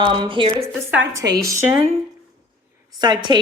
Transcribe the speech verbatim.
Um, here's the citation. Citation.